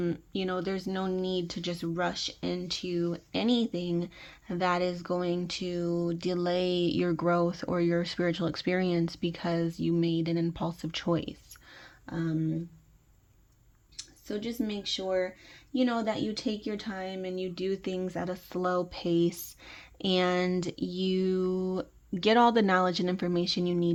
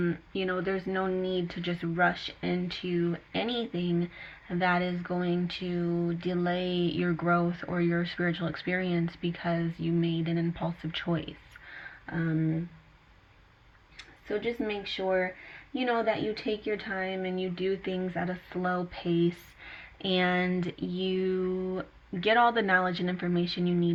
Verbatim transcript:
You know, there's no need to just rush into anything that is going to delay your growth or your spiritual experience because you made an impulsive choice. Um, so just make sure, you know, that you take your time and you do things at a slow pace, and you get all the knowledge and information you need